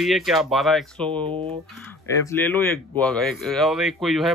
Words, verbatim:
ये कि आप बारह एक सौ एफ ले लो एक, एक और एक कोई जो है